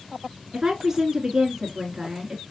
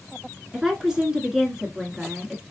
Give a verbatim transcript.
If I presume to begin, said Blenkiron, it's